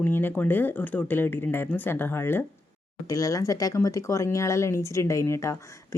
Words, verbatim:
ഉണ്ണീനെ കൊണ്ട് ഒരു തൊട്ടിൽ കെട്ടിയിട്ടുണ്ടായിരുന്നു സെൻട്രൽ ഹാളിൽ. തൊട്ടിലെല്ലാം സെറ്റാക്കുമ്പോഴത്തേക്ക് ഉറങ്ങിയ ആളെല്ലാം എണീച്ചിട്ടുണ്ടായിരുന്നു കേട്ടോ.